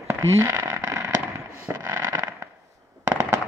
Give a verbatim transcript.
Hmm?